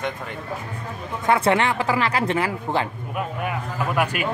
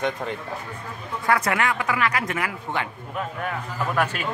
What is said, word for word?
Sarjana peternakan jenengan bukan? Bukan, saya akuntansi.